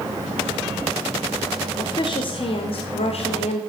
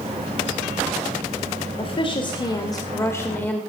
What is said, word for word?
Officious hands rushing in.